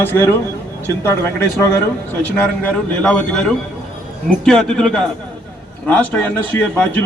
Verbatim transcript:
గారు, చింతాడు వెంకటేశ్వరరావు గారు, సత్యనారాయణ గారు, లీలావతి గారు, ముఖ్య అతిథులుగా రాష్ట్ర ఎన్ఎస్యుఏ బాధ్యులు